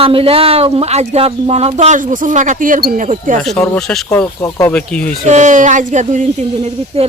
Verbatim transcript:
আমিলা আজকে মনে দশ বছর লাগাতে এর কিনে করতে আছে। সর্বশেষ কবে কি হয়েছে? আজকে দুই দিন তিন দিনের ভিতরে